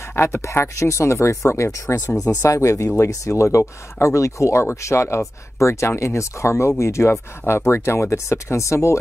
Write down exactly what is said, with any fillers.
At the packaging, so on the very front, we have Transformers inside. We have the Legacy logo. A really cool artwork shot of Breakdown in his car mode. We do have uh, Breakdown with the Decepticon symbol.